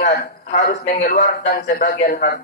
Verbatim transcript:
harus mengeluarkan sebagian harta